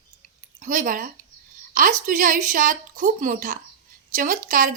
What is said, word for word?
होय बाळा, आज तुझ्या आयुष्यात खूप मोठा चमत्कार